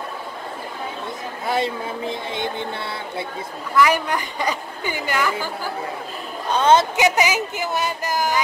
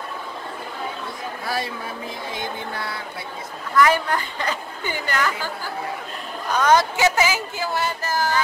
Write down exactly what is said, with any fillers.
Hi, Mommy Irina, like this. Hi, Mommy Irina. Okay, thank you, Madam.